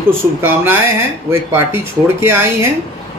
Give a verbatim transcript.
को शुभकामनाएं हैं। वो एक पार्टी छोड़ के आई हैं